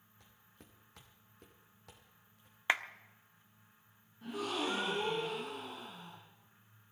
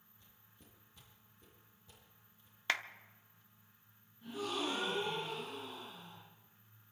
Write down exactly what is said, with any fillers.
(no speech)